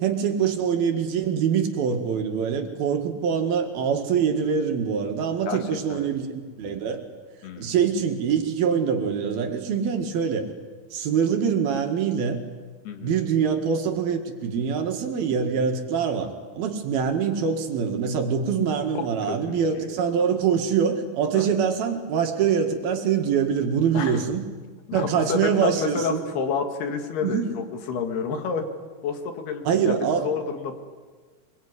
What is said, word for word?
hem tek başına oynayabileceğin limit korku oyunu böyle. Korku puanına altı yedi veririm bu arada ama tek başına Gerçekten. oynayabileceğin bir play'de. Hmm. Şey çünkü ilk iki oyun da böyle özellikle. Çünkü hani şöyle sınırlı bir mermiyle Hı hı. bir dünya postapokaliptik bir dünyadasın ve yar- yaratıklar var. Ama mermin çok sınırlı. Mesela dokuz mermin var Çok abi. Bir kötü. yaratık sana doğru koşuyor. Ateş edersen başka yaratıklar seni duyabilir. Bunu biliyorsun. Ya Ben bu kaçmaya sebepten mesela başlıyorsun. Fallout serisine de çok ısınamıyorum abi. Post apokaliptik Hayır, yani a- zor durumda